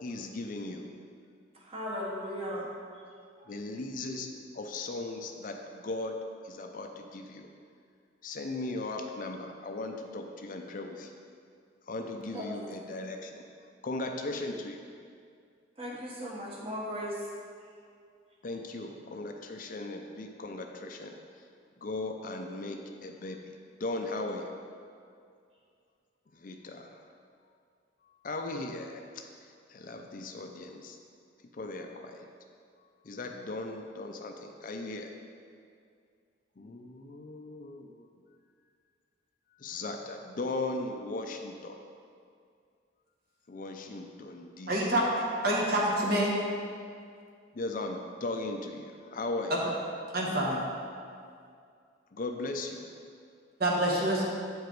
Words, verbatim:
is giving you, Hallelujah. the releases of songs that God is about to give you. Send me your app number. I want to talk to you and pray with you. I want to give you a direction. Congratulations to you. Thank you so much. More grace. Thank you. Congratulations, a big congratulations. Go and make a baby. Don, how are you? Vita. Are we here? I love this audience. People, they are quiet. Is that Don, Don something? Are you here? Ooh. Zata. Don Washington. Washington, D C. Are you, talk- are you talking to me? Yes, I'm talking to you. How are you? Okay, I'm fine. God bless you. God bless you.